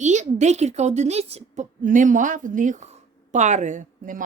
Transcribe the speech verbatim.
і декілька одиниць нема в них пари. Нема.